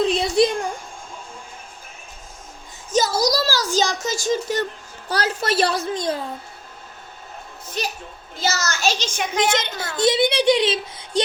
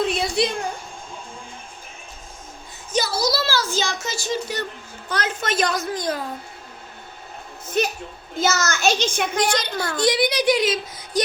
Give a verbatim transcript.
Yazıyor mu? Ya olamaz ya, kaçırdım. Alfa yazmıyor. Ya Ege şaka yapma. Yemin ederim.